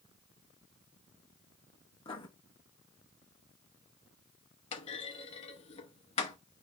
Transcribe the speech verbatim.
(no speech)